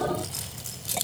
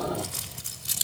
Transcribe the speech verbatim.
(no speech)